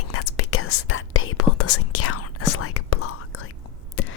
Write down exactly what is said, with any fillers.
think that's because that table doesn't count as like a block. Like